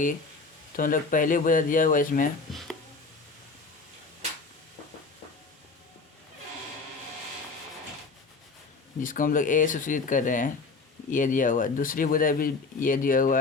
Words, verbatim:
तो हम लोग पहले बता दिया हुआ इसमें। जिसको हम लोग ए से सूचित कर रहे हैं, ये दिया हुआ। दूसरी बुदा भी ये दिया हुआ।